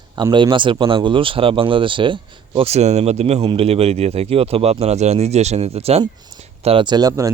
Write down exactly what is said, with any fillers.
আমরা এই মাছের পোনাগুলো সারা বাংলাদেশে অক্সিজেনের মাধ্যমে হোম ডেলিভারি দিয়ে থাকি, অথবা আপনারা যারা নিজে এসে নিতে চান তারা চাইলে আপনারা